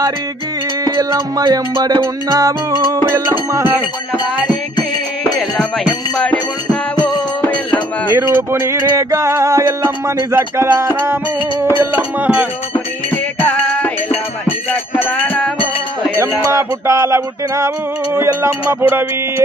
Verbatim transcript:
వారికి ఎల్లమ్మ ఎంబడి ఉన్నావు ఎల్లమ్మ వారికి ఎల్లమ్మ ఎంబడి ఉన్నావు ఎల్లమ్మ నిరూపు నీరేక ఎల్లమ్మ ని చక్కదానాము ఎల్లమ్మ నిరూపు నీరేక ఎల్లమ్మ ని చక్కదానాము ఎల్లమ్మ పుట్టాల పుట్టినావు ఎల్లమ్మ పుడవి